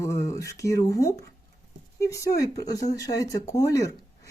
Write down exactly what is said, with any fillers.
шкіру губ, і все, і залишається колір.